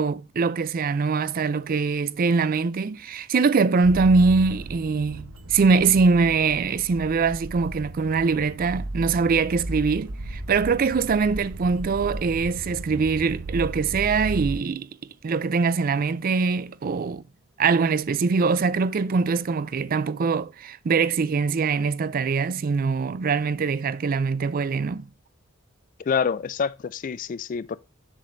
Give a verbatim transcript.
lo que sea, ¿no? Hasta lo que esté en la mente. Siento que de pronto a mí, eh, si me, si me, si me veo así como que no- con una libreta, no sabría qué escribir, pero creo que justamente el punto es escribir lo que sea y lo que tengas en la mente o algo en específico. O sea, creo que el punto es como que tampoco ver exigencia en esta tarea, sino realmente dejar que la mente vuele, ¿no? Claro, exacto, sí, sí, sí.